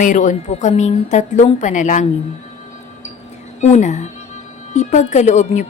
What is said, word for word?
Mayroon po kaming tatlong panalangin. Una, ipagkaloob niyo